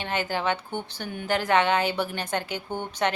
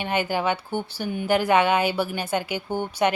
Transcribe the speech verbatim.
हैदराबाद खूप सुंदर जागा आहे बघण्यासारखे, खूप सारे